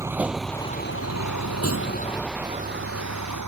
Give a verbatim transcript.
(no speech)